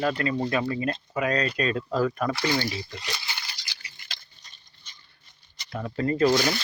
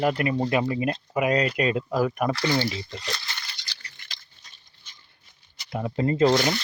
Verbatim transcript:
എല്ലാത്തിനെയും മുടി നമ്മളിങ്ങനെ കുറേശ്ശെ ഇടും. അത് തണുപ്പിന് വേണ്ടിയിട്ടിട്ട്, തണുപ്പിനും ചോറിനും